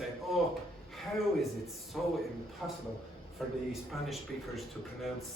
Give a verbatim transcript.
saying, oh, how is it so impossible for the Spanish speakers to pronounce